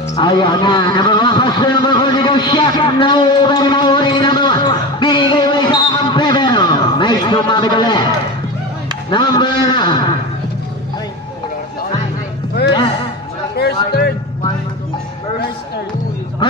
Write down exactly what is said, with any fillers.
Ayo, nah, number one, first number four, you go chef, no, better no, number one. Big away, Sam Pedro. Nice to Bobby to left. Number nine. First, first, third. First, third.